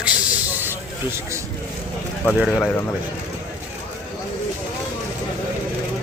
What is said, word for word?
Two six పదిహేడు వేల ఐదు వందలు.